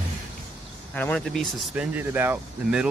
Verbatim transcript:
I want it to be suspended about the middle